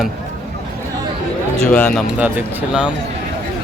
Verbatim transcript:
জোয়ান আমরা দেখছিলাম।